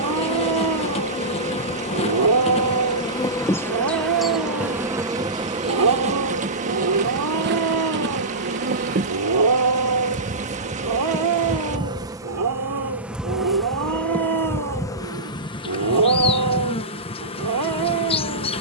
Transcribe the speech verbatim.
(no speech)